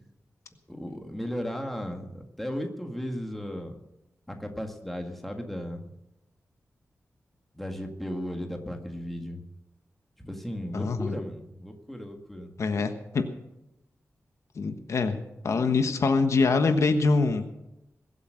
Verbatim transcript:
o- melhorar até oito vezes a, a capacidade, sabe, da, da G P U ali da placa de vídeo. Tipo assim, loucura, Aham. mano. Loucura, loucura. É. É. Falando nisso, falando de I A, lembrei de um.